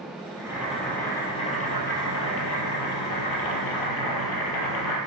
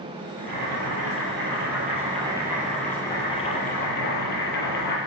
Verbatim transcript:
(no speech)